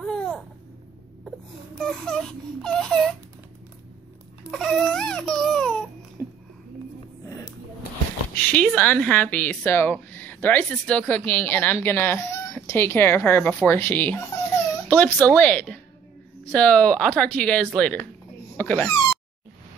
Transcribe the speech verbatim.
She's unhappy, so the rice is still cooking, and I'm gonna take care of her before she flips a lid. So I'll talk to you guys later. Okay, bye.